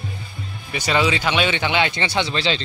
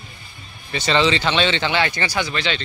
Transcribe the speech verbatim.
बेसेरा ओरै थांलाय ओरै थांलाय आथिङानो साजोब्बाय जाहैदों